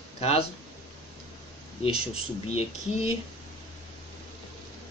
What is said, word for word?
caso. Deixa eu subir aqui.